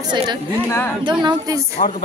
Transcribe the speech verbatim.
Don't now, please.